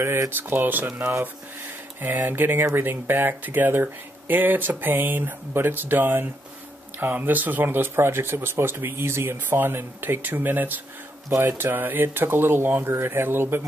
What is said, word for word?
It's close enough. And getting everything back together, it's a pain, but it's done. Um, this was one of those projects that was supposed to be easy and fun and take two minutes, but uh, it took a little longer. It had a little bit more